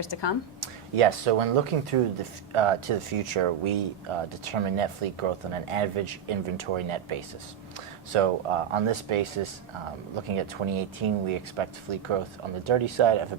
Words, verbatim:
to come? Yes, so when looking through the, uh, to the future, we uh, determine net fleet growth on an average inventory net basis. So uh, on this basis, um, looking at twenty eighteen, we expect fleet growth on the dirty side of